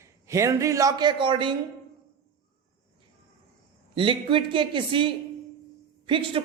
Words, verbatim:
Henry law के according liquid के किसी फिक्स्ड